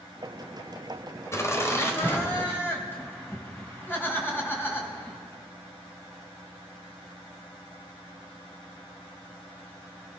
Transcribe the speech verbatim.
(no speech)